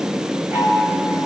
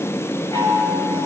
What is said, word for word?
(no speech)